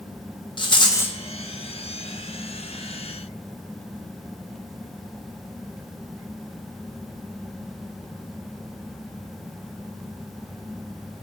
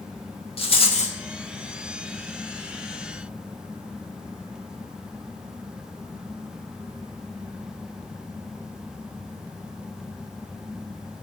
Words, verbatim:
(no speech)